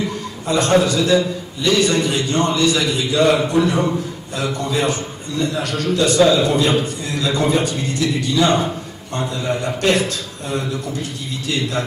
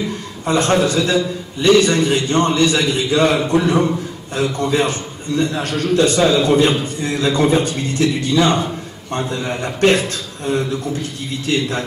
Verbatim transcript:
على خاطر زاد les ingrédients, les agrégats كلهم convergent. J'ajoute à ça la, convert, la convertibilité du dinar, la, la perte de compétitivité